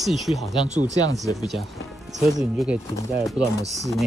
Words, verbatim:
市区好像住这样子的比较好，车子你就可以停在不知道有没有室内。